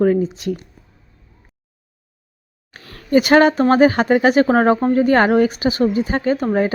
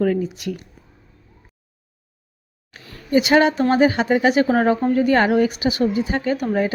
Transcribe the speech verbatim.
করে নিচ্ছি। এছাড়া তোমাদের হাতের কাছে কোনো রকম যদি আরও এক্সট্রা সবজি থাকে তোমরা এটা